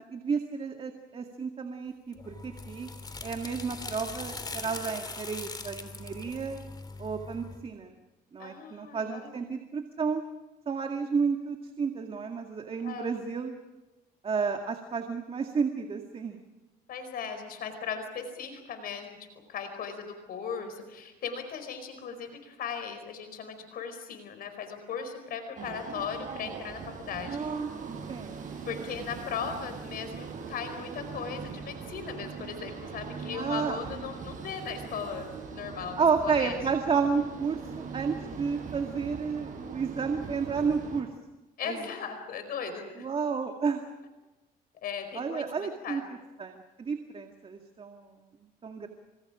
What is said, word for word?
E devia ser assim também aqui, porque aqui é a mesma prova, quer alguém quer ir para a engenharia ou para a medicina. Não é que não faz muito sentido, porque são, são áreas muito distintas, não é? Mas aí no É. Brasil, ah, acho que faz muito mais sentido assim. Pois é, a gente faz prova específica mesmo, tipo, cai coisa do curso. Tem muita gente, inclusive, que faz, a gente chama de cursinho, né? Faz um curso pré-preparatório para entrar na faculdade. Nossa, Porque na prova mesmo cai muita coisa de medicina mesmo, por exemplo, sabe? Que o ah, aluno não, não vê na escola normal, na ah, ok, escola média. faz já um curso antes de fazer o exame para entrar no curso. É isso. Exato, é doido. Uau! É, tem Olha, muitos, olha muito que casos. interessante, que diferenças tão, tão grandes.